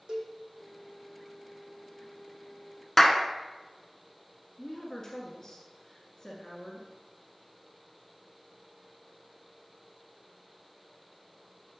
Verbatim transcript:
"We have our troubles," said Howard.